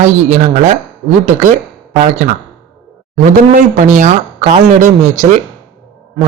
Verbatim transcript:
ராகி இனங்களை வீட்டுக்கு பழக்கலாம். முதன்மை பணியாக கால்நடை மேய்ச்சல்